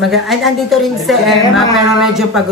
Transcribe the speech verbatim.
Mag- andito rin si Emma, pero medyo pagod.